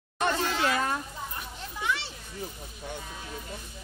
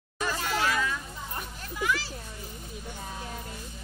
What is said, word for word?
差别啊。